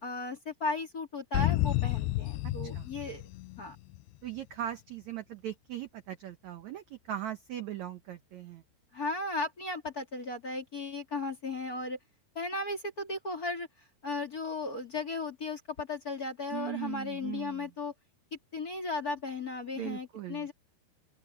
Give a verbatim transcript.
अ, सिपाही सूट होता है वो पहनते हैं, तो अच्छा। ये हाँ। तो ये ख़ास चीज़ें मतलब देख के ही पता चलता होगा ना कि कहाँ से बिलॉन्ग करते हैं। हाँ, अपने आप पता चल जाता है कि ये कहाँ से हैं और पहनावे से तो देखो हर अ, जो जगह होती है उसका पता चल जाता है और हमारे हुँ, इंडिया में हुँ। तो कितने ज़्यादा पहनावे हैं, बिल्कुल। कितने